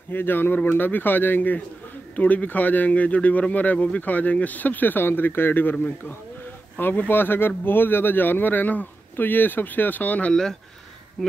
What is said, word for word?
ये जानवर बंडा भी खा जाएंगे, तूड़ी भी खा जाएंगे, जो डिवर्मर है वो भी खा जाएंगे। सबसे आसान तरीका है डिवर्मिंग का। आपके पास अगर बहुत ज़्यादा जानवर है ना तो ये सबसे आसान हल है।